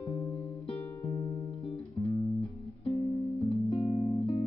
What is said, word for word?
(no speech)